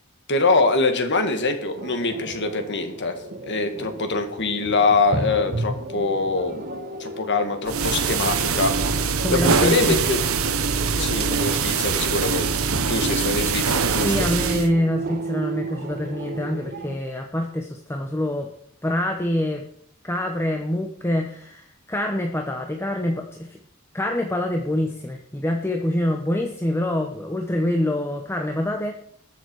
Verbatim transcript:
Però la Germania, ad esempio, non mi è piaciuta per niente. È troppo tranquilla, eh, troppo, troppo calma, troppo schematica. La Come la preferirei Svizzera? invece sì, come la Svizzera sicuramente. Tu sei stato in Svizzera. Sì, a me la Svizzera non mi è piaciuta per niente, anche perché a parte stanno solo prati e capre, mucche, carne e patate, carne e, pa- cioè, fi- carne e patate buonissime, i piatti che cucinano buonissimi, però oltre quello carne, patate